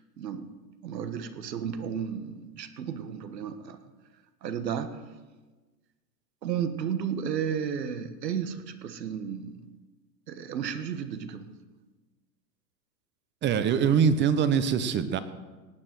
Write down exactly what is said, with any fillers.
na a maioria deles por ser algum, algum distúrbio, algum problema a, a lidar. Contudo, é, é isso, tipo assim, é um estilo de vida, digamos. É, eu, eu entendo a necessidade